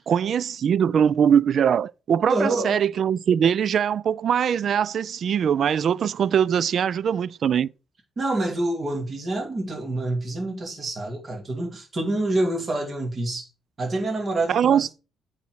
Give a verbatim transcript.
conhecido pelo público geral. A própria uhum. série que lançou dele já é um pouco mais, né, acessível, mas outros conteúdos assim ajudam muito também. Não, mas o One Piece é muito, o One Piece é muito acessado, cara. Todo, todo mundo já ouviu falar de One Piece. Até minha namorada... Ah, não.